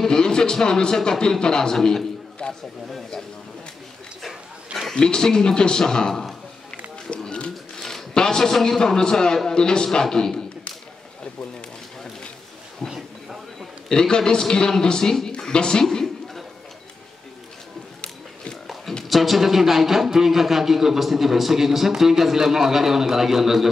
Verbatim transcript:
भिएफएक्समा हुनुहुन्छ कपिल पराजमी, मिक्सिङ मुकेश शाह, पार्श्व संगीतमा हुनुहुन्छ इलेश काकी, रेकर्डिस्ट किरण बसी बसी, चलचित्रकी गायिका प्रियंका कार्कीको उपस्थिति भइसकेको छ। प्रियंकाजीलाई म अगाडि आउनका लागि अनुरोध गर्छु।